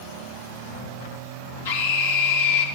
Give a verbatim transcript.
(no speech)